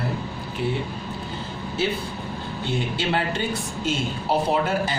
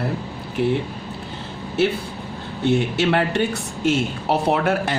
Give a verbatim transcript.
कि इफ ये ए matrix A of order